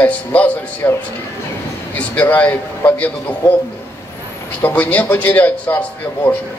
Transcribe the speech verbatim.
Лазарь Сербский избирает победу духовную, чтобы не потерять Царствие Божие.